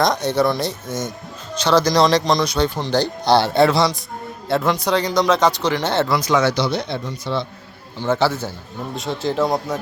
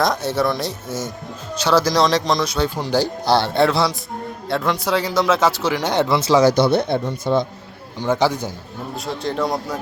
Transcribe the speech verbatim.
না, এই কারণেই সারাদিনে অনেক মানুষ ভাই ফোন দেয়। আর অ্যাডভান্স অ্যাডভান্স ছাড়া কিন্তু আমরা কাজ করি না, অ্যাডভান্স লাগাইতে হবে, অ্যাডভান্স ছাড়া আমরা কাজে যাই না। মেন বিষয় হচ্ছে এটাও আপনার